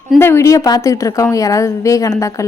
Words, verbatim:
இந்த வீடியோ பார்த்துக்கிட்டு இருக்கவங்க யாராவது விவேகானந்தா